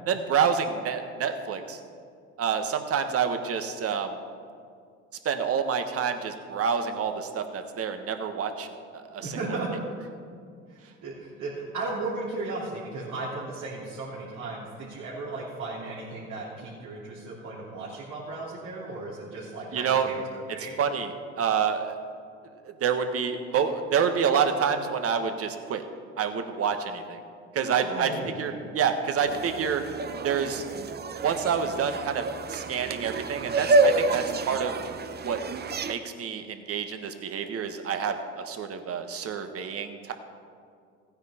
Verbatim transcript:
Then browsing Netflix, uh, sometimes I would just um, spend all my time just browsing all the stuff that's there and never watch a single thing. The, the, out of morbid curiosity, because I've done the same so many times, did you ever like find anything that piqued your interest to the point of watching while browsing there, or is it just like you know? It's funny. Uh, there would be there would be a lot of times when I would just quit. I wouldn't watch anything because I I figure yeah because I figure there's once I was done kind of scanning everything, and that's I think that's part of what makes me engage in this behavior is I have a sort of a surveying type